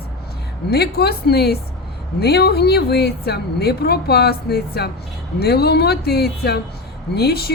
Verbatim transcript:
Не коснись, не огнівиця, не пропасниця, не ломотиця, ні